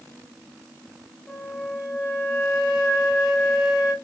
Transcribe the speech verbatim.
(no speech)